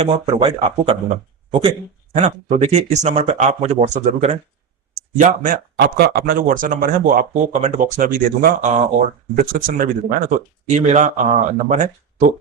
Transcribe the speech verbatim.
मैं प्रोवाइड आपको कर दूंगा। ओके है ना। तो देखिए इस नंबर पे आप मुझे व्हाट्सएप जरूर करें, या मैं आपका अपना जो व्हाट्सएप नंबर है वो आपको कमेंट बॉक्स में भी दे दूंगा और डिस्क्रिप्शन में भी दे दूंगा, है ना। तो ये मेरा नंबर है, तो